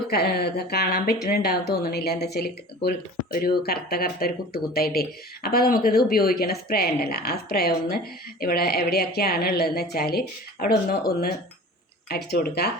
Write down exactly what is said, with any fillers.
കാണാൻ പറ്റുന്നുണ്ടാവും തോന്നണില്ല, എന്താ വെച്ചാൽ ഒരു ഒരു കറുത്ത കറുത്ത ഒരു കുത്തു കുത്തായിട്ടേ. അപ്പോൾ നമുക്കിത് ഉപയോഗിക്കുന്ന സ്പ്രേ ഉണ്ടല്ലോ, ആ സ്പ്രേ ഒന്ന് ഇവിടെ എവിടെയൊക്കെയാണ് ഉള്ളതെന്ന് വെച്ചാൽ അവിടെ ഒന്ന് ഒന്ന് അടിച്ചു കൊടുക്കുക.